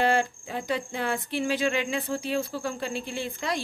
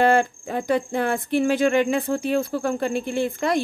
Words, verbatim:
तो स्किन में जो रेडनेस होती है उसको कम करने के लिए इसका